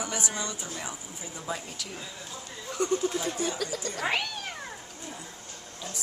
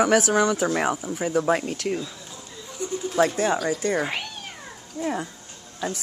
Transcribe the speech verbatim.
Don't mess around with their mouth. I'm afraid they'll bite me too. Like that right there. Yeah.